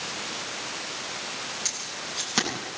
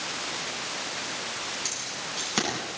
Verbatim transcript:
(no speech)